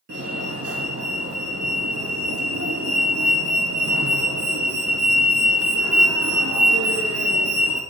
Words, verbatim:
(no speech)